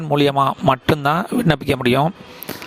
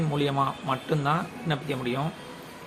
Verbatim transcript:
மூலியமாக மட்டும்தான் விண்ணப்பிக்க முடியும்.